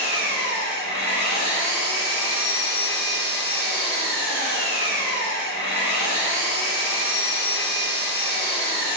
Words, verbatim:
(no speech)